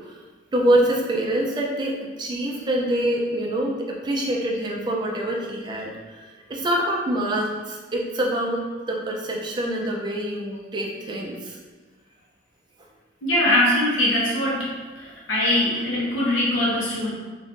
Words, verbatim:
towards his parents that they achieved, and they, you know, they appreciated him for whatever he had. It's not about marks, it's about the perception and the way you take things. Yeah, absolutely. That's what I uh, could recall the story.